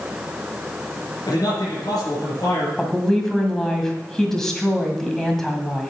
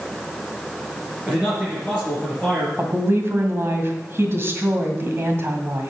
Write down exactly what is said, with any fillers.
I did not think it possible for the fire. A believer in life, he destroyed the anti-life.